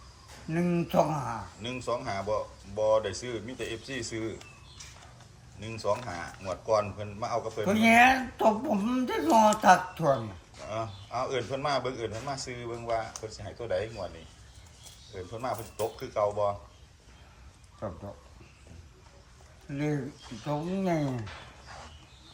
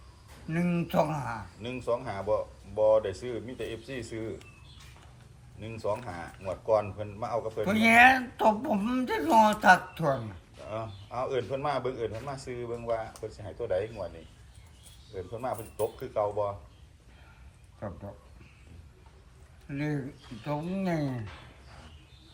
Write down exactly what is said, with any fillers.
หนึ่งสองห้าหนึ่งสองห้าบ่บ่ได้ซื้อมีแต่เอฟซีซื้อหนึ่งสองห้าหมวดก่อนเพิ่นมาเอากับเพิ่นคนนี้ตบผมจะรอตักทวนเออเอาเอิ้นเพิ่นมาเบิ่งเอิ้นเพิ่นมาซื้อเบิ่งว่าเพิ่นสิให้ตัวใดงวดนี้เอิ้นเพิ่นมาเพิ่นตบคือเก่าบ่ตบตบเลยตรงนี้